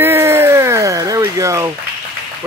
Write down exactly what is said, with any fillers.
Yeah, there we go.